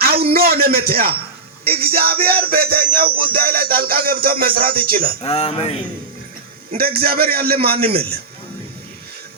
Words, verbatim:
አውኖ ነመተያ እግዚአብሔር በተኛው ጉዳይ ላይ ጣልቃ ገብቶ መስራት ይችላል። አሜን። እንደ እግዚአብሔር ያለ ማንም የለም።